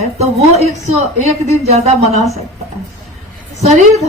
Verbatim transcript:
तो वो एक सौ एक दिन ज्यादा मना सकता है। शरीर